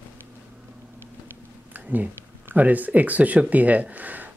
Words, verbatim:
जी, और इस एक सुषुप्ति है